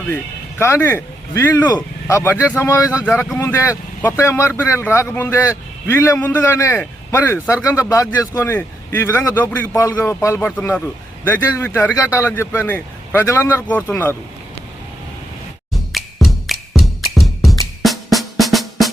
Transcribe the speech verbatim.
కానీ వీళ్ళు ఆ బడ్జెట్ సమావేశాలు జరగకముందే, కొత్త ఎంఆర్పీ రేట్లు రాకముందే వీళ్ళే ముందుగానే మరి సరుకంతా బ్లాక్ చేసుకుని ఈ విధంగా దోపిడీకి పాల్గొ పాల్పడుతున్నారు. దయచేసి వీటిని అరికట్టాలని చెప్పని ప్రజలందరూ కోరుతున్నారు.